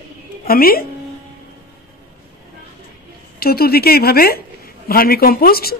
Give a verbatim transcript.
আমি চতুর্দিকে এইভাবে ভার্মি কম্পোস্ট